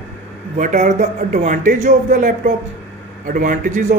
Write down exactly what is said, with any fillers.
What are the advantages of the laptop? Advantages of